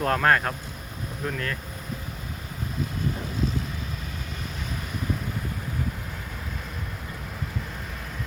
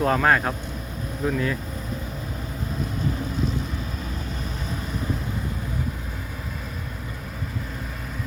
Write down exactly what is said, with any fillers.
ตัวมากครับรุ่นนี้